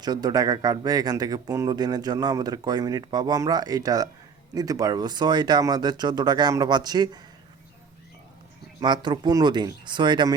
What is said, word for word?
চোদ্দো টাকা কাটবে। এখান থেকে পনেরো দিনের জন্য আমাদের কয় মিনিট পাবো, আমরা এটা নিতে পারবো। সো এটা আমাদের চোদ্দো টাকায় আমরা পাচ্ছি মাত্র পনেরো দিন। সো এটা